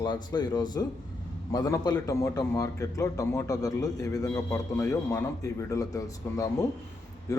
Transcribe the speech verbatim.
బ్లాగ్స్లో ఈరోజు మదనపల్లి టమోటా మార్కెట్లో టమోటా ధరలు ఏ విధంగా పడుతున్నాయో మనం ఈ వీడియోలో తెలుసుకుందాము.